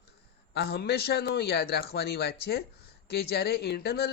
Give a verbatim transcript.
આ હંમેશાનો યાદ રાખવાની વાત છે કે જ્યારે ઇન્ટરનલ